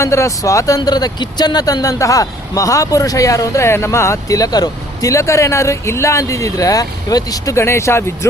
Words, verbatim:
ಅಂದ್ರೆ ಸ್ವಾತಂತ್ರ್ಯದ ಕಿಚ್ಚನ್ನ ತಂದಂತಹ ಮಹಾಪುರುಷ ಯಾರು ಅಂದ್ರೆ ನಮ್ಮ ತಿಲಕರು. ತಿಲಕರೇನಾದ್ರು ಇಲ್ಲ ಅಂದಿದ್ರೆ ಇವತ್ತಿಷ್ಟು ಗಣೇಶ ವಿಜೃಂಭಣೆ